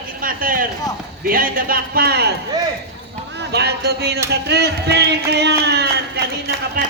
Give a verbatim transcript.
Master, behind the back pass. Baldovino sa tres, bang! Ayan! Kanina kapat